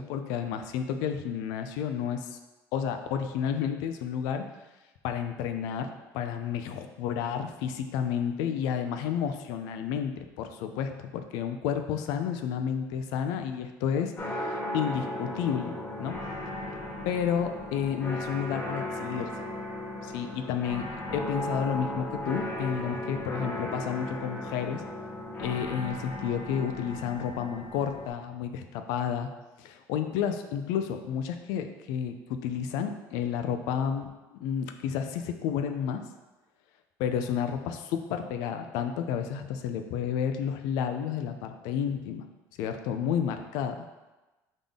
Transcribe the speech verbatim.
porque además siento que el gimnasio no es, o sea, originalmente es un lugar para entrenar, para mejorar físicamente y además emocionalmente, por supuesto, porque un cuerpo sano es una mente sana y esto es indiscutible, ¿no? Pero eh, no es un lugar para exhibirse, ¿sí? Y también he pensado lo mismo que tú, eh, digamos que, por ejemplo, pasa mucho con mujeres, eh, en el sentido que utilizan ropa muy corta, muy destapada, o incluso, incluso muchas que, que, que utilizan eh, la ropa, mmm, quizás sí se cubren más, pero es una ropa súper pegada, tanto que a veces hasta se le puede ver los labios de la parte íntima, ¿cierto? Muy marcada.